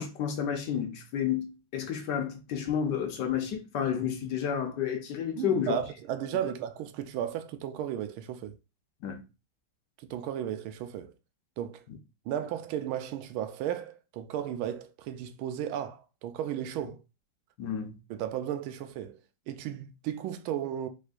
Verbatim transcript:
je commence la machine, tu fais, est-ce que je fais un petit échauffement de- sur la machine? Enfin, je me suis déjà un peu étiré vite fait ou genre. Ah, ah, déjà, avec la course que tu vas faire, tout ton corps, il va être réchauffé. Ouais. Tout ton corps, il va être réchauffé. Donc, n'importe quelle machine tu vas faire, ton corps, il va être prédisposé à. Ton corps, il est chaud. Hmm. Que tu n'as pas besoin de t'échauffer. Et tu découvres ton,